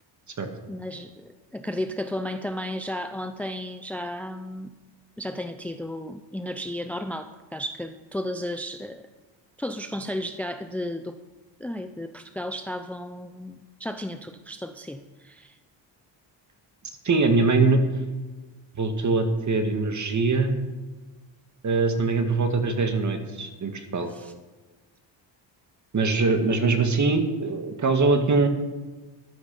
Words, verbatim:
certo. Mas acredito que a tua mãe também já ontem já, já tenha tido energia normal, porque acho que todas as, todos os concelhos de, de, de, de Portugal estavam, já tinha tudo restabelecido. Sim, a minha mãe voltou a ter energia, uh, se não me engano, por volta das dez da noite em Portugal. Mas, mas mesmo assim, causou aqui um,